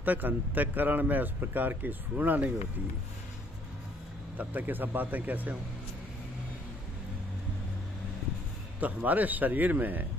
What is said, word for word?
तक अंतःकरण में उस प्रकार की स्फूर्णा नहीं होती तब तक ये सब बातें कैसे हों। तो हमारे शरीर में